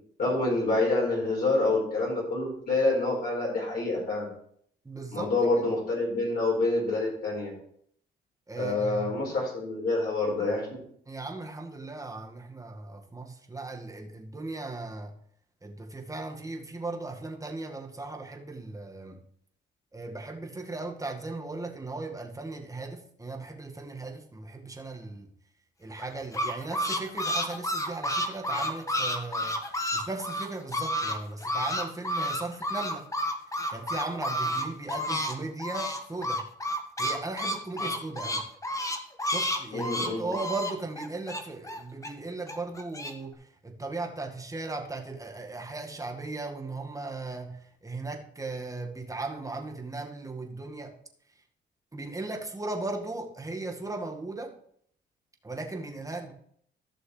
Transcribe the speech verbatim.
رغم إن بعيد عن الهزار أو الكلام ده كله، بتلاقي لأ إن هو فعلًا لأ دي حقيقة فعلًا، الموضوع بالضبط برضه كده. مختلف بيننا وبين البلاد التانية، آآ آآ مصر أحسن من غيرها برضه يعني. يا عم الحمد لله ان احنا في مصر. لا ال- ال- الدنيا الد- في فعلا في في برضه افلام تانية. انا بصراحة بحب ال آه، بحب الفكرة قوي بتاعت زي ما بقول لك ان هو يبقى الفن هادف. يعني انا بحب الفن الهادف، ما بحبش انا ال- الحاجة ال- يعني نفس فكرة عسل اسود دي على فكرة اتعملت في، مش نفس الفكرة بالظبط يعني، بس اتعمل فيلم صرخة نملة. كان في عمرو عبد الجليل بيقدم كوميديا سودة. هي انا بحب الكوميديا السوداء قوي. شفت يعني، إمم، شفت إمم، هو برضه كان بينقل لك بينقل لك برضه الطبيعه بتاعت الشارع، بتاعت ال- الحياه الشعبيه، وان هم هناك بيتعاملوا معامله النمل والدنيا. بينقل لك صوره برضه، هي صوره موجوده ولكن بينقلها لك